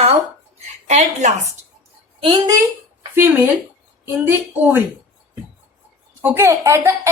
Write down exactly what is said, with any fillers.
Now, at last, in the female, in the ovary. Okay, at the